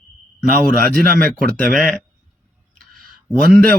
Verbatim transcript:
ನಾವು ರಾಜೀನಾಮೆ ಕೊಡ್ತೇವೆ, ಒಂದೇ